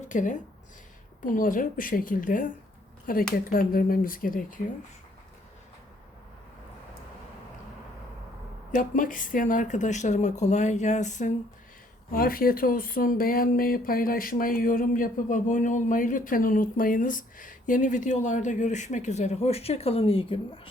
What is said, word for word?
Bir kere bunları bu şekilde hareketlendirmemiz gerekiyor. Yapmak isteyen arkadaşlarıma kolay gelsin. Afiyet olsun. Beğenmeyi, paylaşmayı, yorum yapıp abone olmayı lütfen unutmayınız. Yeni videolarda görüşmek üzere. Hoşça kalın, iyi günler.